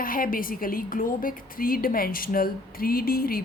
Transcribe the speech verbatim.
है basically globe एक three dimensional three D